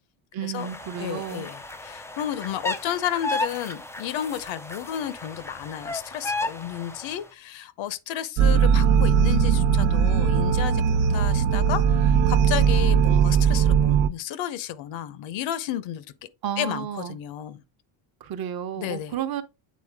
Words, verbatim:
그래서 음 그래요? 예예. 그런 거 정말 어떤 사람들은 이런 걸 잘 모르는 경우도 많아요. 스트레스가 오는지 어 스트레스를 받고 있는지조차도 인지하지 못하시다가 갑자기 뭔가 스트레스로 몸이 쓰러지시거나 막 이러시는 분들도 꽤 꽤 아. 많거든요. 그래요? 어 네네. 그러면